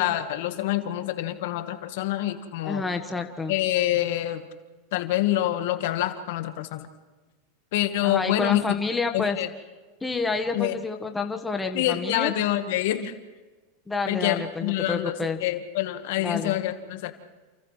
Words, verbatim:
los temas en común que tenés con las otras personas y como Ajá, exacto. Eh, tal vez lo, lo que hablas con otra persona. Pero Ajá, y con bueno, la mi, familia, pues, este, sí, ahí después te eh, sigo contando sobre mi sí, ya me familia. tengo que ir. Dale, Porque dale, pues no te no, no sé preocupes. qué. Bueno, ahí se va a Dale. quedar con esa.